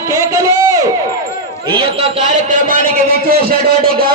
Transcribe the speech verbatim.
కేకలు ఈ యొక్క కార్యక్రమానికి విచ్చేసినటువంటి